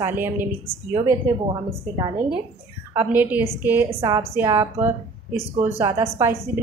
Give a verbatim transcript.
मसाले हमने मिक्स किए हुए थे वो हम इस पर डालेंगे। अपने टेस्ट के हिसाब से आप इसको ज़्यादा स्पाइसी